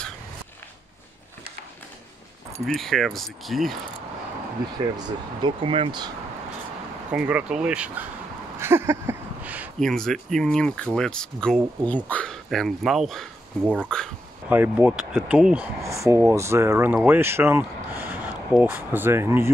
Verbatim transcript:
We have the key, we have the document. Congratulations! In the evening, let's go look and now work. I bought a tool for the renovation of the new